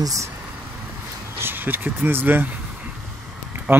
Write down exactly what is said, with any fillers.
Şirketinizle